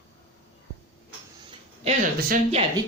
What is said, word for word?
Evet arkadaşlar geldik